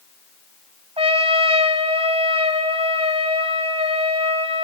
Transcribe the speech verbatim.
(no speech)